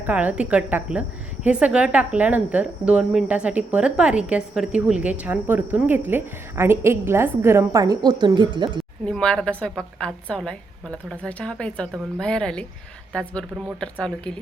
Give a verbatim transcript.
काळं तिखट टाकलं. हे सगळं टाकल्यानंतर दोन मिनटासाठी परत बारीक गॅसवरती हुलगे छान परतून घेतले आणि एक ग्लास गरम पाणी ओतून घेतलं. निम्मा अर्धा स्वयंपाक आज चालू आहे. मला थोडासा चहा प्यायचा होता म्हणून बाहेर आले. त्याचबरोबर मोटर चालू केली.